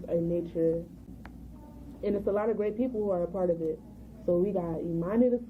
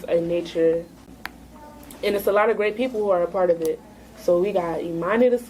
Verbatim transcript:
in nature. And it's a lot of great people who are a part of it. So we got Imani the